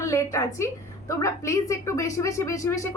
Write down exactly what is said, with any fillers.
late আছি, তোমরা please একটু বেশি বেশি বেশি বেশি